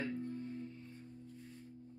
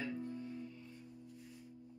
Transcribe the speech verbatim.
(no speech)